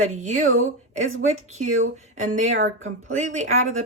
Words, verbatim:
that U is with Q, and they are completely out of the